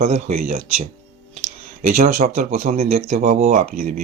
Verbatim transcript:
তাদের হয়ে যাচ্ছে। এছাড়া সপ্তাহের প্রথম দিন দেখতে পাবো আপনি যদি